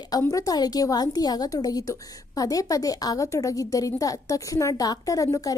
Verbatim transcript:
ಅಮೃತಾಳಿಗೆ ವಾಂತಿಯಾಗತೊಡಗಿತು. ಪದೇ ಪದೇ ಆಗತೊಡಗಿದ್ದರಿಂದ ತಕ್ಷಣ ಡಾಕ್ಟರನ್ನು ಕರೆ